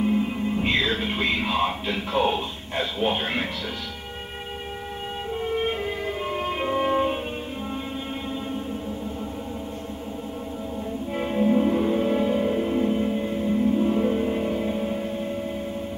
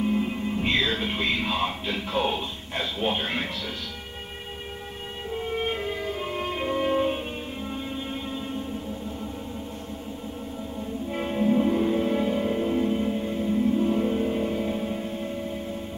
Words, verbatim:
Here between hot and cold as water mixes.